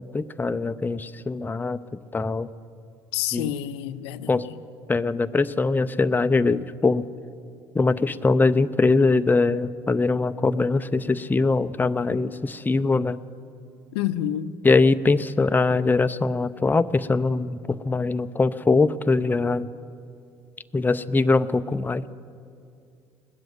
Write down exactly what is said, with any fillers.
complicado, né? Tem gente que se mata e tal. E Sim, verdade. com- pega depressão e ansiedade, às vezes, tipo, uma questão das empresas é, fazerem uma cobrança excessiva, um trabalho excessivo, né? Uhum. E aí pensa, a geração atual, pensando um pouco mais no conforto, já, já se livra um pouco mais.